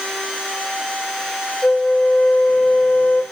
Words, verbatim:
(no speech)